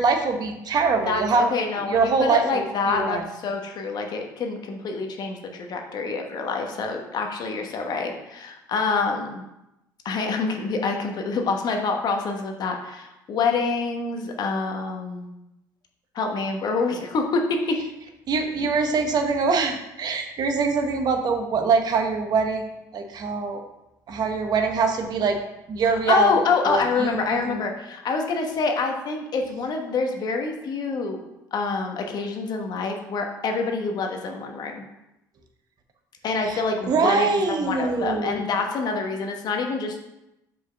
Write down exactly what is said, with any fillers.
life will be terrible. That's have, okay. No, your whole life like that. That's so true. Like it can completely change the trajectory of your life. So actually, you're so right. Um, I am. I completely lost my thought process with that. Weddings. Um, help me. Where were we going? You you were saying something about you were saying something about the what like how your wedding like how how your wedding has to be like your reality. Oh oh oh! I remember. I remember. I was gonna say I think it's one of there's very few um, occasions in life where everybody you love is in one room, and I feel like right. weddings are one of them, and that's another reason. It's not even just